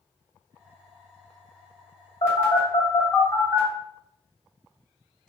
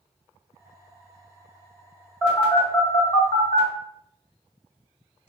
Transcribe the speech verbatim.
(no speech)